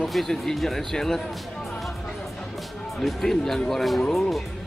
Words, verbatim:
Coffee, ginger and salad. Lipin jangan goreng melulu.